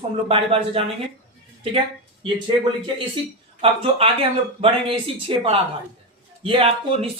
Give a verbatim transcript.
हम लोग बारी बारी से जानेंगे, ठीक है। ये छह को लिखिए। इसी अब जो आगे हम लोग बढ़ेंगे इसी छह पर आधारित, ये आपको निश्चित